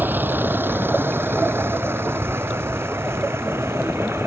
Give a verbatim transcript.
(no speech)